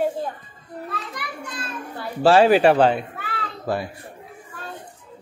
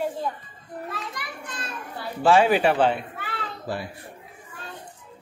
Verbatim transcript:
Bye बेटा, bye bye.